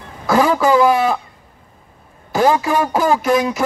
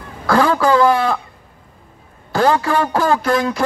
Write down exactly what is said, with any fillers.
黒川東京高検